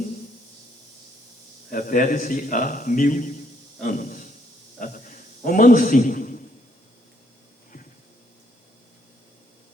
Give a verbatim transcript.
refere-se a mil anos. Tá? Romanos cinco.